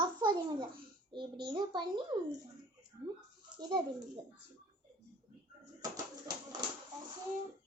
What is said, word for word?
of அதே மாதிரி இப்படி இது பண்ணி இது அதே மாதிரி